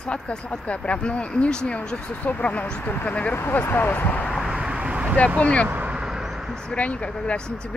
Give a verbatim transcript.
Сладкая-сладкая прям. Ну, нижнее уже все собрано, уже только наверху осталось. Это я помню с Вероникой, когда в сентябре